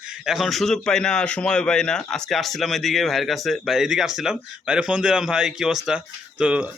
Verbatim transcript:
এখন সুযোগ পাই না, সময় পাই না। আজকে আসছিলাম এদিকে ভাইয়ের কাছে, ভাই এদিকে আসছিলাম, ভাইরে ফোন দিলাম, ভাই কী অবস্থা? তো